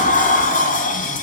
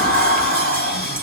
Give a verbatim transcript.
(no speech)